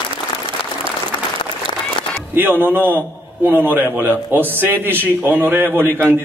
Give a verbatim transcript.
Io non ho un onorevole, ho sedici onorevoli candidati.